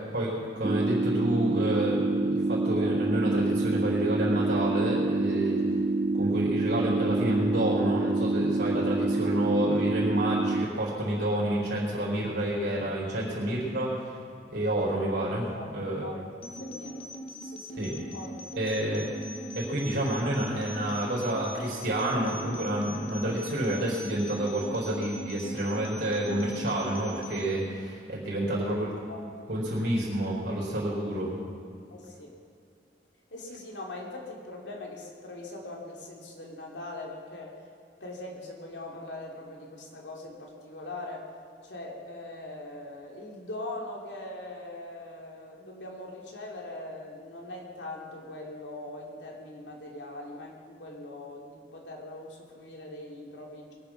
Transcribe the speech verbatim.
Poi, come hai detto tu, eh, il fatto che noi è una tradizione fare i regali a Natale, eh, comunque il regalo alla fine è un dono, non so se sai la tradizione, no? I re magi che portano i doni, l'incenso, la mirra, che era incenso, mirra e oro, mi pare. Eh, sì. E, e quindi diciamo a noi è una, è una cosa cristiana, comunque una, una tradizione che adesso è diventata qualcosa di, di estremamente commerciale, no? Perché è diventato proprio consumismo allo stato puro. Eh sì. Eh sì, sì, no, ma infatti il problema è che si è travisato anche il senso del Natale, perché per esempio se vogliamo parlare proprio di questa cosa in particolare, cioè eh, il dono che dobbiamo ricevere non è tanto quello in termini materiali, ma è quello di poter usufruire dei propri